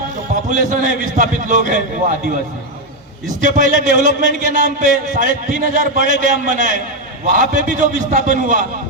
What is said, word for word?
जो पॉपुलेशन है विस्थापित लोग हैं वो आदिवासी। इसके पहले डेवलपमेंट के नाम पे साढ़े तीन हजार बड़े डैम बनाए, वहां पे भी जो विस्थापन हुआ